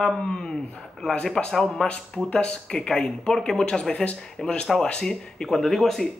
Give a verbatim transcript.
Um, las he pasado más putas que Caín, porque muchas veces hemos estado así, y cuando digo así,